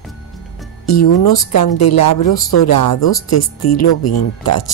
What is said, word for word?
y unos candelabros dorados de estilo vintage.